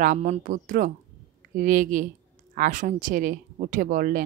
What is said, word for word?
ব্রাহ্মণপুত্র রেগে আসন ছেড়ে উঠে বললেন,